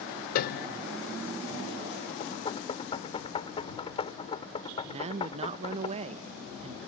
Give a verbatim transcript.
Man would not run away, and